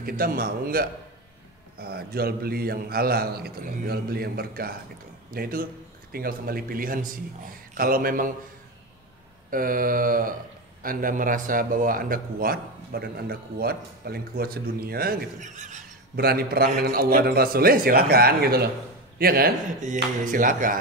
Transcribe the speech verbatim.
kita mau nggak uh, jual beli yang halal gitu loh, hmm. jual beli yang berkah gitu. Dan itu tinggal kembali pilihan sih. Oh. Kalau memang uh, Anda merasa bahwa Anda kuat, badan Anda kuat, paling kuat sedunia gitu, berani perang dengan Allah dan Rasulnya, silakan gitu loh, iya kan? Iya, iya, silakan.